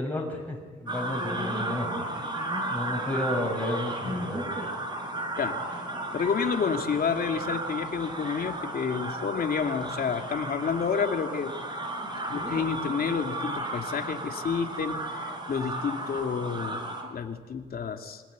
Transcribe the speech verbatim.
del norte, vamos no, no puedo leer mucho. Claro. Te recomiendo, bueno, si vas a realizar este viaje conmigo, que te informe, digamos, o sea, estamos hablando ahora, pero que busques en internet los distintos paisajes que existen, los distintos, las distintas